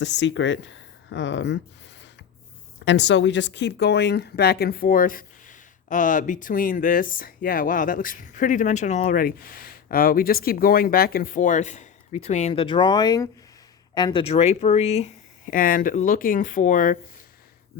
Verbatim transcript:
the secret. Um, and so we just keep going back and forth uh, between this. Yeah, wow, that looks pretty dimensional already. Uh, we just keep going back and forth between the drawing and the drapery and looking for